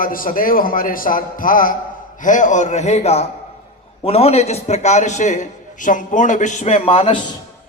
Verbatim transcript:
सदैव हमारे साथ था, है और रहेगा। उन्होंने जिस प्रकार से संपूर्ण विश्व में मानस